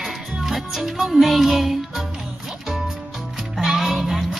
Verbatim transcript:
멋진 몸매에